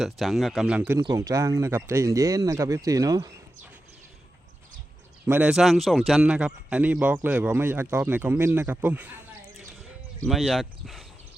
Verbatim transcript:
จังกำลังขึ้นโครงสร้างนะครับใจเย็นๆนะครับเอฟซีเนาะไม่ได้สร้างสองชั้นนะครับอันนี้บอกเลยผมไม่อยากตอบในคอมเมนต์นะครับผมไม่อยาก